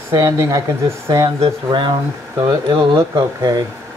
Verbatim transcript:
Sanding, I can just sand this round so it'll look okay.